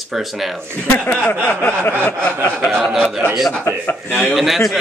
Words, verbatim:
personality. We all know that. And that's